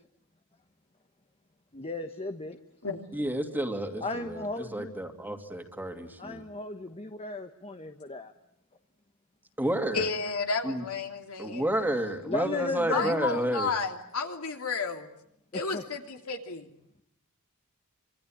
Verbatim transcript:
Yeah, it should be. Yeah, it's still a. It's, I ain't gonna hold it's like the Offset Cardi shit. I ain't gonna hold you. Beware is corny for that. Word. Yeah, that was lame as hell. Word. Brother was like, bro. I will be real. It was fifty fifty.